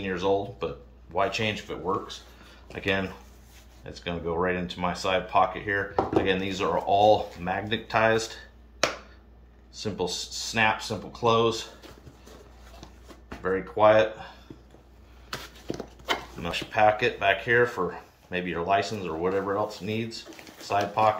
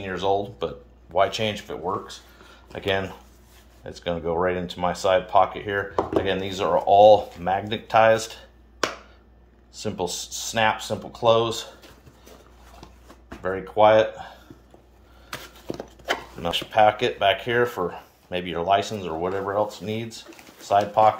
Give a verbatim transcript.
years old, but why change if it works? Again, it's going to go right into my side pocket here. Again, these are all magnetized. Simple snap, simple close. Very quiet. Nice pocket back here for maybe your license or whatever else needs. Side pocket.